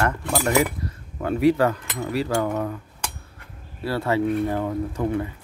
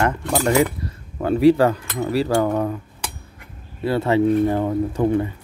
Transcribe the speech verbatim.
bắt được hết, bạn vít vào, vít vào thành thùng này.